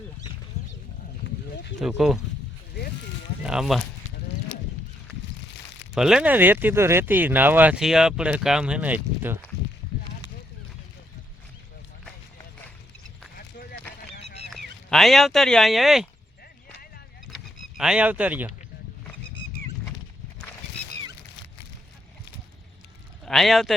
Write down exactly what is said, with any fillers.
કો આમાં ભલે ને રેતી તો રેતી નાવાથી આપણે કામ હે ને તો અહીંયા આવતા રહ્યો અહીંયા એ અહીંયા આવતા રહ્યો અહીંયા આવતા